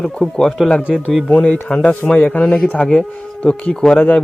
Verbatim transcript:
খুব কষ্ট লাগছে। দুই বোন এই ঠান্ডার সময় এখানে নাকি থাকে, তো কি করা যায়